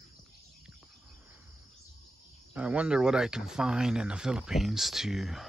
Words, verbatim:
I wonder what I can find in the Philippines to